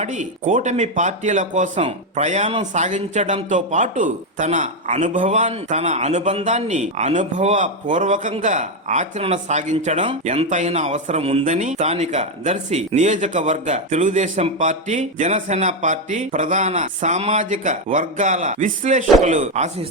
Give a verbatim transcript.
కూటమి పార్టీల కోసం ప్రయాణం సాగించడంతో పాటు తన అనుభవాన్ని తన అనుబంధాన్ని అనుభవ పూర్వకంగా ఆచరణ సాగించడం ఎంతైనా అవసరం ఉందని స్థానిక దర్శి నియోజకవర్గ తెలుగుదేశం పార్టీ, జనసేన పార్టీ ప్రధాన సామాజిక వర్గాల విశ్లేషకులు ఆశిస్తున్నారు.